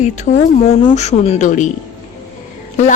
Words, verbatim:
Manu Sundari.